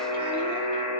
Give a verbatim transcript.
(no speech)